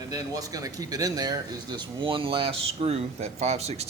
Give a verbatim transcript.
And then what's going to keep it in there is this one last screw, that five sixteenths